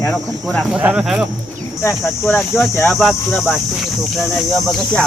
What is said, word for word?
hello ખટકો રાખો hello એ ખટકો રાખજો ચા બાગ પૂરા બાસ્તુ છોકરાના જેવા બગસ્યા